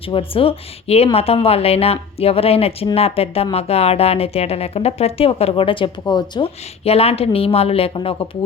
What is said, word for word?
Rituals ఏ మతం వాళ్ళైనా ఎవరైనా చిన్న పెద్ద మగ ఆడ అనే తేడా లేకుండా ప్రతి ఒక్కరు కూడా చెప్పుకోవచ్చు. ఎలాంటి నియమాలు లేకుండా ఒక పూజ